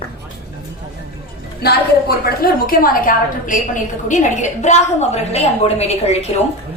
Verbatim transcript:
நான்கிற போர் படத்துல ஒரு முக்கியமான கேரக்டர் பிளே பண்ணிருக்கக்கூடிய நடிகர் இப்ராஹிம் அவர்களை அன்போடு மேடை கழிக்கிறோம்.